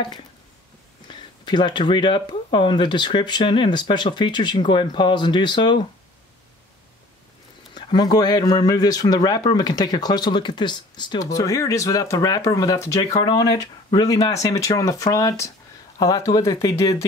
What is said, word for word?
If you'd like to read up on the description and the special features, you can go ahead and pause and do so. I'm going to go ahead and remove this from the wrapper and we can take a closer look at this steelbook. So here it is without the wrapper and without the J card on it. Really nice image here on the front. I like the way that they did the